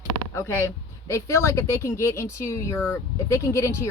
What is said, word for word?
Okay? They feel like if they can get into your, if they can get into your